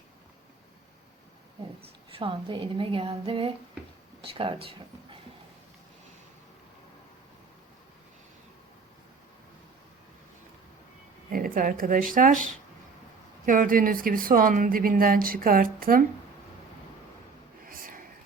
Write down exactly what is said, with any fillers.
Evet, şu anda elime geldi ve çıkartıyorum. Evet arkadaşlar, gördüğünüz gibi soğanın dibinden çıkarttım.